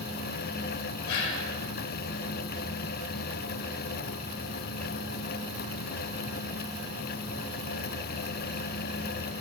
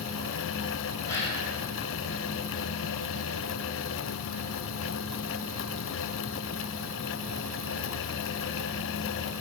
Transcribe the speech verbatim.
(no speech)